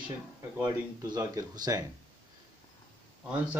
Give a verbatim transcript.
according to Zakir Hussain. Answer